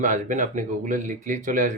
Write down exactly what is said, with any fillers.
আসবেন, আপনি গুগলে লিখলেই চলে আসবে।